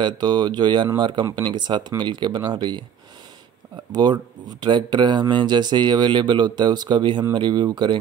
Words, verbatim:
है तो जो यानमार कंपनी के साथ मिलके बना रही है। वो ट्रैक्टर हमें जैसे ही अवेलेबल होता है उसका भी हम रिव्यू करेंगे।